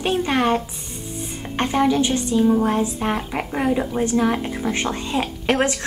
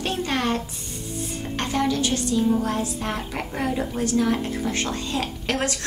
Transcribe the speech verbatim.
thing that I found interesting was that Bright Road was not a commercial hit. It was